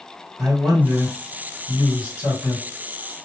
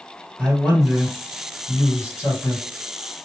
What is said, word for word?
I wonder you started.